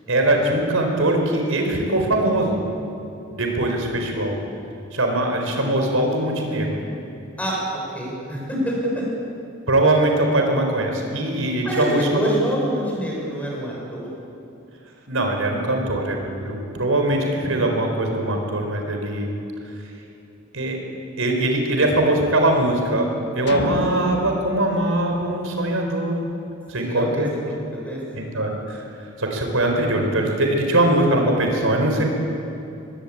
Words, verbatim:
Era de um cantor que ele ficou famoso, depois desse festival. Chama ele chama Osvaldo Montenegro. Ah, ok. Provavelmente teu pai também conhece. E e Mas tinha uma o música Osvaldo Montenegro não era um ator? Não, ele era um cantor, é. Provavelmente ele fez alguma coisa como ator, mas ele e ele ele é famoso por aquela música, Eu amava como amava um sonhador. Você Eu encontra? conheço, eu conheço. Então, só que isso foi anterior. Então ele te ele tinha uma música na competição, eu não sei